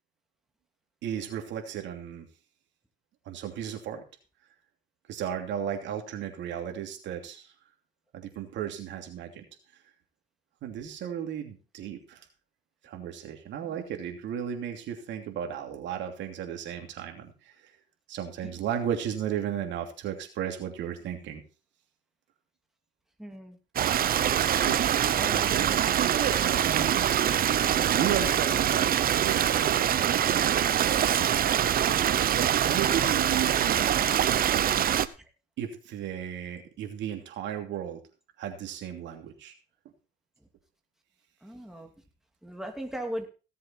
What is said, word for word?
is reflected on on some pieces of art, because there are, there are like alternate realities that a different person has imagined. And this is a really deep conversation. I like it. It really makes you think about a lot of things at the same time. And sometimes language is not even enough to express what you're thinking. Hmm. We are spending time together. What would it be if the if the entire world had the same language? Oh, I think that would.